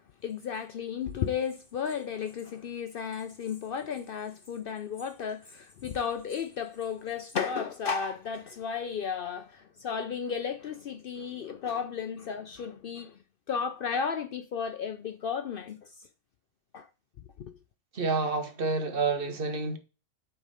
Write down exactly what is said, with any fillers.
Exactly. In today's world, electricity is as important as food and water. Without it, the progress stops. Uh, that's why uh, solving electricity problems uh, should be top priority for every government. Yeah, after uh, listening